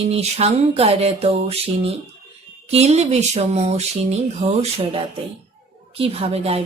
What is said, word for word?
শঙ্করতোষিনী কিল বিষমোষিনী ঘোষরাতে। কিভাবে গাইব?